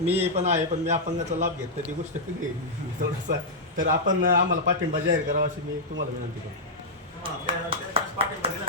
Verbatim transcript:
मी पण आहे, पण मी अपंगाचा लाभ घेतला ती गोष्ट वेगळी आहे थोडासा. तर आपण आम्हाला पाठिंबा जाहीर करावा अशी मी तुम्हाला विनंती करतो.